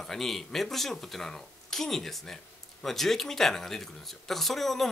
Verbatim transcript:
中にメープルシロップっていうのはあの木にですね、まあ、樹液みたいなのが出てくるんですよ。だからそれを飲む